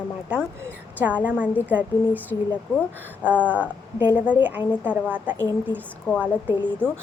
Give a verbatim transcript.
అన్నమాట. చాలామంది గర్భిణీ స్త్రీలకు డెలివరీ అయిన తర్వాత ఏం తీసుకోవాలో తెలీదు.